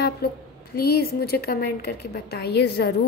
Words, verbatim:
आप लोग प्लीज़ मुझे कमेंट करके बताइए ज़रूर।